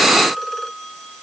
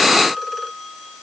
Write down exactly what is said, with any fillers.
(no speech)